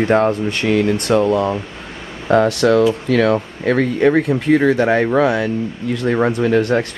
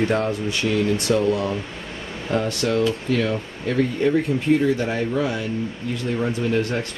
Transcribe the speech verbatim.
two thousand machine in so long. Uh, so, you know, every every computer that I run usually runs Windows X P.